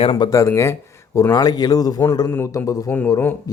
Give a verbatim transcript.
நேரம் பத்தாதுங்க. ஒரு நாளைக்கு எழுபது ஃபோன்லேருந்து நூற்றம்பது ஃபோன் வரும்.